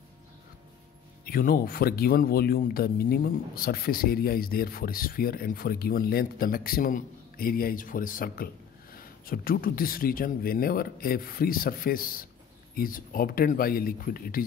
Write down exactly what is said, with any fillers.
You know, for a given volume, the minimum surface area is there for a sphere, and for a given length, the maximum area is for a circle. So due to this reason, whenever a free surface is obtained by a liquid, it is